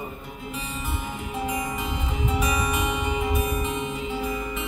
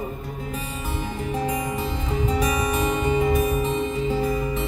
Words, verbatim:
(no speech)